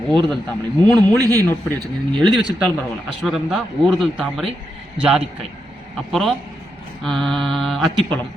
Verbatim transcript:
ஊறுதல் தாமரை மூணு மூலிகையை நோட் பண்ணி வச்சுக்கோங்க. நீங்கள் எழுதி வச்சுக்கிட்டாலும் பரவாயில்ல. அஸ்வகந்தா, ஊறுதல் தாமரை, ஜாதிக்காய், அப்புறம் அத்திப்பழம்,